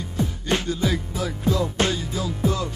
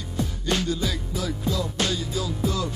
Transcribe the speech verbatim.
In the late night club playing Young Thug.